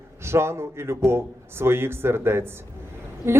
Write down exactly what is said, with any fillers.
шану і любов своїх сердець.